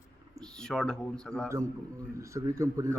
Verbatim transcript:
short होऊन सगळा jump सगळी कंपनी